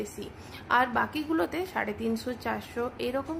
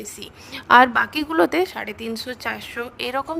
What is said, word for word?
বেশি, আর বাকিগুলোতে সাড়ে তিনশো চারশো এরকম